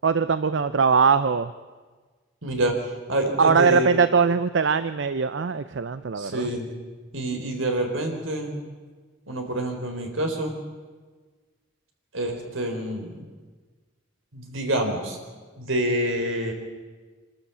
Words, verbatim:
otros están buscando trabajo. Mira, hay, Ahora de repente a de, todos les gusta el anime y yo, ah, excelente, la verdad. sí, y, y de repente, uno, por ejemplo, en mi caso, este, digamos, de